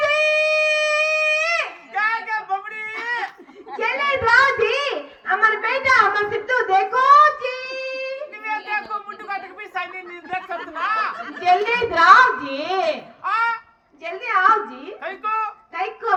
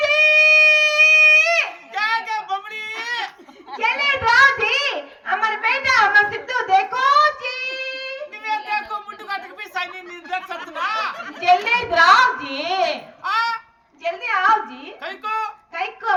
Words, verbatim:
जल्दी आओ जी, जल्दी आओ जी। कहीं को कहीं को